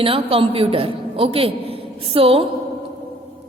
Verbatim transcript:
in a computer. Okay, so